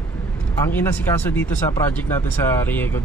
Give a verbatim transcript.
Ang inasikaso dito sa project natin sa Riego